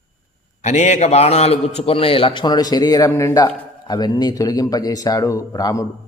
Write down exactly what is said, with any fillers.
అనేక బాణాలు గుచ్చుకున్న లక్ష్మణుడి శరీరం నిండా అవన్నీ తొలగింపజేశాడు రాముడు.